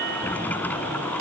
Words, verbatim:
(no speech)